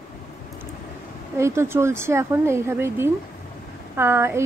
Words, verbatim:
এই তো চলছে এখন এইভাবেই দিন। এই